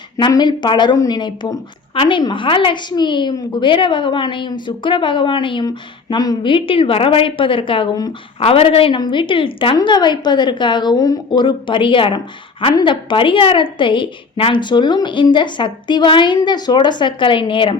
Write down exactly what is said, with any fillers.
நம்மில் பலரும் நினைப்போம். அன்னை மகாலட்சுமியையும் குபேர பகவானையும் சுக்கிர பகவானையும் நம் வீட்டில் வரவழைப்பதற்காகவும் அவர்களை நம் வீட்டில் தங்க வைப்பதற்காகவும் ஒரு பரிகாரம். அந்த பரிகாரத்தை நான் சொல்லும் இந்த சக்தி வாய்ந்த சோடசக்கலை நேரம்